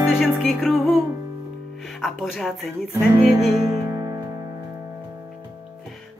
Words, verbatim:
ze ženských kruhů a pořád se nic nemění.